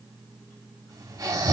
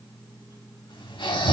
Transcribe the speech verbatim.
(no speech)